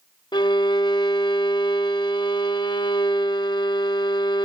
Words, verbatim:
(no speech)